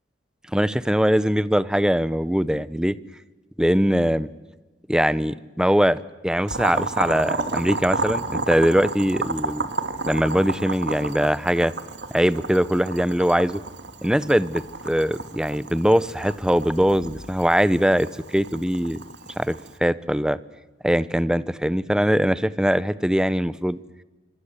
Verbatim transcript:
وانا شايف ان هو لازم يفضل حاجه موجوده. يعني ليه؟ لان يعني ما هو يعني بص ع- بص على امريكا مثلا. انت دلوقتي ال- لما البودي شيمينج يعني بقى حاجه عيب وكده، وكل واحد يعمل اللي هو عايزه، الناس بقت بت يعني بتبوظ صحتها وبتبوظ جسمها، وعادي بقى اتس اوكي تو بي مش عارف فات ولا ايا كان بقى، انت فاهمني. فانا انا شايف ان الحته دي يعني المفروض